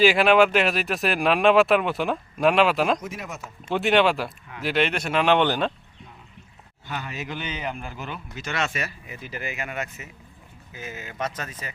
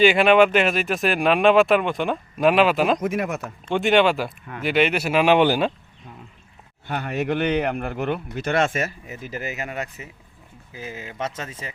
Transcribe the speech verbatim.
এখানে আবার দেখা যাইতেছে নান্না পাতার মতো না, নান্না পাতা না, পুদিনা পাতা, পুদিনা পাতা যেটা এই দেশে নান্না বলে না। হ্যাঁ হ্যাঁ, এগুলি আপনার গরু ভিতরে আছে, এই দুইটারে এখানে রাখছি, বাচ্চা দিছে।